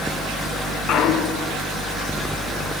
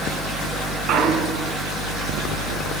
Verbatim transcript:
(no speech)